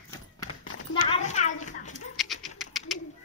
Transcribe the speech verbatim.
Nggak ada kali.